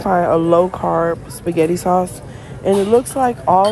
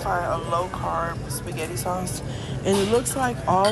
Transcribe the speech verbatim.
Find a low carb spaghetti sauce, and it looks like all